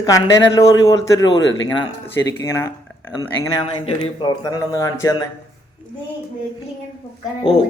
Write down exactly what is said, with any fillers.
Container lorry പോലത്തെ ഒരു lorry അല്ലേ ഇങ്ങനെ ശരിക്കും ഇങ്ങനെ എങ്ങനെയാണ് അതിൻ്റെ ഒരു പ്രവർത്തനം ഒന്ന് കാണിച്ചു തന്നെ? ഓ